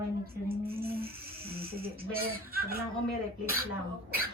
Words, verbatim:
Sige, be. Huwag lang umiri, please lang.